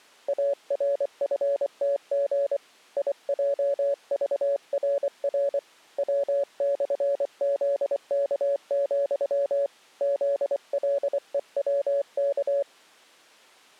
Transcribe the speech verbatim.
(no speech)